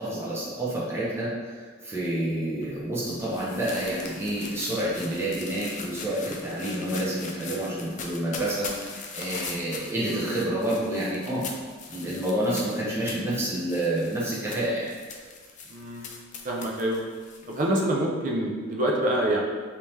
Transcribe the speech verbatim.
تحافظ على الثقافة بتاعتها في وسط طبعًا بقى يعني إيه، سرعة الميلاد هناك وسرعة التعليم إن هم لازم يتكلموا عشان يدخلوا المدرسة، آآ قلة الخبرة برضه يعني آه، الموضوع نفسه ما كانش ماشي بنفس ال بنفس الكفاءة يعني. إمم، فاهمك أيوه. طب هل مثلًا ممكن دلوقتي بقى يعني